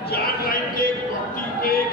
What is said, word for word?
चार लाइन के